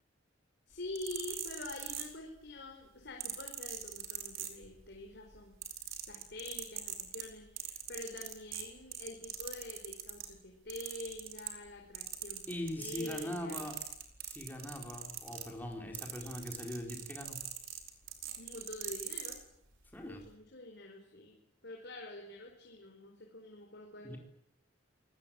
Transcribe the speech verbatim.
Sí, pero hay una cuestión, o sea, tú puedes ver todo, todo, todo, tenéis razón, las técnicas, las cuestiones, pero también el tipo de, de caucho que tenga, la atracción que y tenga. Y si ganaba, si ganaba, o oh, perdón, esa persona que salió del Jeep, ¿qué ganó? Un montón de dinero. Sí. Mucho, mucho dinero, sí. Pero claro, dinero chino, no sé cómo, no me acuerdo cuál es.